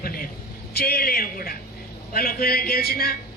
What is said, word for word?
చేయలేరు కూడా. వాళ్ళు ఒకవేళ గెలిచినా